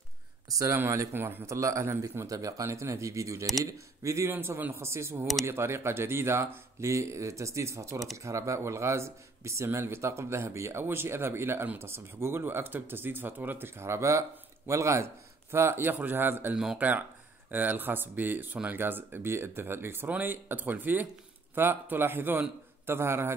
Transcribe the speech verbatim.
السلام عليكم ورحمة الله. أهلا بكم متابعي قناتنا في فيديو جديد. فيديو اليوم سوف نخصصه لطريقة جديدة لتسديد فاتورة الكهرباء والغاز باستعمال البطاقة الذهبية. أول شيء أذهب إلى المتصفح جوجل وأكتب تسديد فاتورة الكهرباء والغاز، فيخرج هذا الموقع الخاص بصنع الغاز بالدفع الإلكتروني. أدخل فيه فتلاحظون تظهر هذه